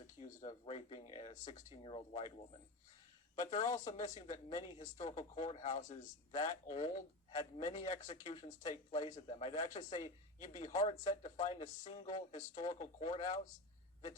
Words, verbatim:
accused of raping a sixteen-year-old white woman. But they're also missing that many historical courthouses that old had many executions take place at them. I'd actually say you'd be hard set to find a single historical courthouse that